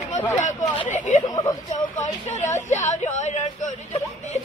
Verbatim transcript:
ମୋ ଛୁଆକୁ ହରେଇକି ମୋ ଛୁଆକୁ କଷ୍ଟରେ ଅଛି ଆହୁରି ହଇରାଣ କରୁଛନ୍ତି।